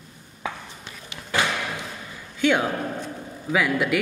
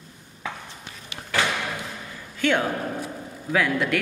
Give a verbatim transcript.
Here, when the data